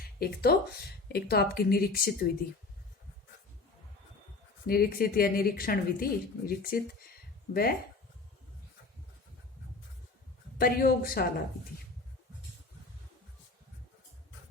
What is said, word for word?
एक तो एक तो आपकी निरीक्षित विधि, निरीक्षित या निरीक्षण विधि, निरीक्षित व प्रयोगशाला विधि।